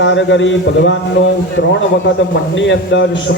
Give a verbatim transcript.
ગરી ભગવાનનો ત્રણ વખત મનની અંદર